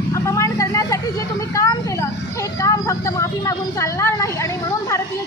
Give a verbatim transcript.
अपमान करण्यासाठी जे तुम्ही काम केलं हे काम फक्त माफी मागून चालणार नाही आणि म्हणून भारतीय